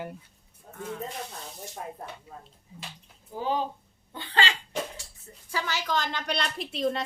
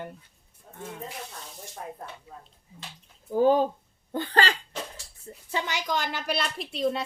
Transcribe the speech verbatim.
ดีแล้วเราถามไม่ไปสามวันโอ้สมัยก่อนนะไปรับพี่ติวนะ